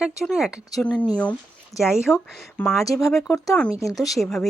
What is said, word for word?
একজনের এক একজনের নিয়ম। যাই হোক, মা যেভাবে করতো আমি কিন্তু সেভাবে